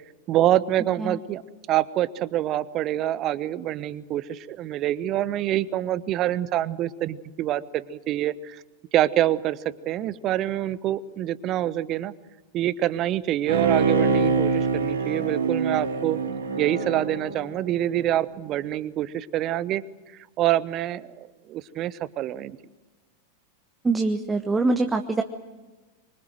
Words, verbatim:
बहुत मैं कहूँगा जी। कि आपको अच्छा प्रभाव पड़ेगा, आगे बढ़ने की कोशिश मिलेगी और मैं यही कहूँगा कि हर इंसान को इस तरीके की बात करनी चाहिए, क्या-क्या वो कर सकते हैं, इस बारे में उनको जितना हो सके ना, ये करना ही चाहिए और आगे बढ़ने की कोशिश करनी चाहिए। बिल्कुल, मैं आपको यही सलाह देना चाहूँगा, धीरे-धीरे आप बढ़ने की कोशिश करें आगे और अपने उसमें सफल होएँ। जी। जी, ज़रूर मुझे काफ़ी ज़्यादा